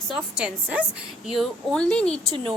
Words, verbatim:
of tenses. You only need to know